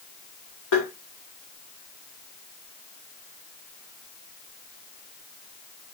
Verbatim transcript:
(no speech)